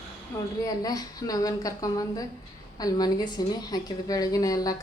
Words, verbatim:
ನೋಡಿರಿ ಅಲ್ಲೇ ನಾವೇನು ಕರ್ಕೊಂಬಂದು ಅಲ್ಲಿ ಮನಗಿಸೀನಿ. ಹಾಕಿದ ಬೆಳಗಿನ ಎಲ್ಲ